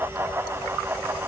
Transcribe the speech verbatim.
(no speech)